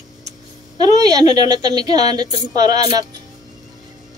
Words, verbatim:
Aroy, ano daw na tamighan, para anak.